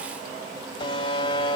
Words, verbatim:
(no speech)